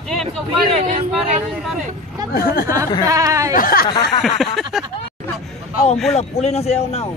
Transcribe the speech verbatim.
James, oh pare, James pare, James pare. Atay. Oh, ang bulak, puli na siya na.